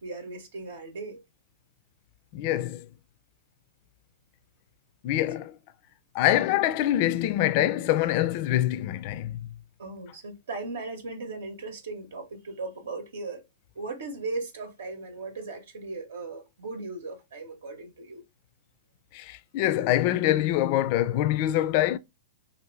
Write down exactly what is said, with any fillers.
We are wasting our day. Yes, we. I am not actually wasting my time. Someone else is wasting my time. Oh, so time management is an interesting topic to talk about here. What is waste of time and what is actually a good use of time according to you? Yes, I will tell you about a good use of time.